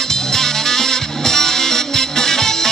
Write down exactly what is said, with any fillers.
(no speech)